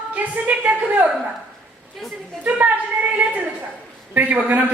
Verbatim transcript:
Kesinlikle kınıyorum ben. Kesinlikle. Tüm mercilere iletin lütfen. Peki bakanım.